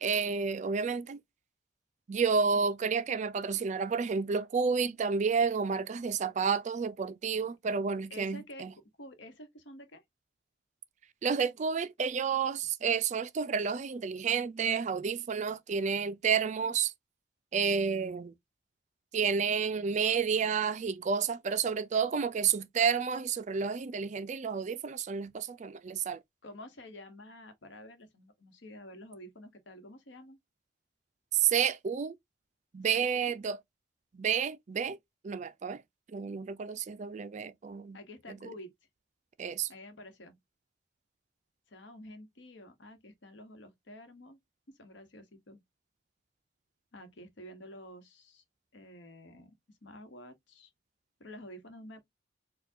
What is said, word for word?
eh, obviamente. Yo quería que me patrocinara, por ejemplo, Cubit también, o marcas de zapatos deportivos, pero bueno, es que... que eh, ¿Esos que son de qué? Los de Cubit, ellos eh, son estos relojes inteligentes, audífonos, tienen termos, eh, tienen medias y cosas, pero sobre todo como que sus termos y sus relojes inteligentes y los audífonos son las cosas que más les salen. ¿Cómo se llama? Para ver, no sé, a ver los audífonos, ¿qué tal? ¿Cómo se llama? C U B B B, no, para ver, no, no recuerdo si es W o... Aquí está Cubit. Eso. Ahí me apareció. O sea, un gentío. Ah, aquí están los, los termos. Son graciositos. Aquí estoy viendo los eh, smartwatch. Pero los audífonos me